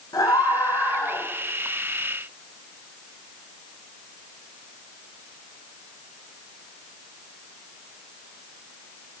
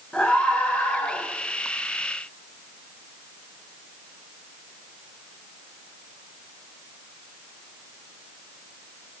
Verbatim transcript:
(no speech)